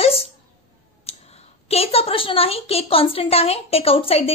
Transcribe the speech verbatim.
केचा प्रश्न नाही, के कॉन्स्टंट आहे, टेक आउटसाइड